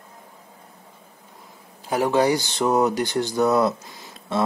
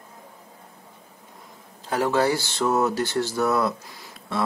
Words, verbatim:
Hello guys, so this is the uh,